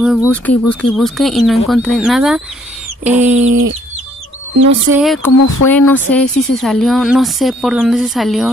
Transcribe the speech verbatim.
Busqué y busqué y busqué y no encontré nada. Eh, no sé cómo fue, no sé si se salió, no sé por dónde se salió.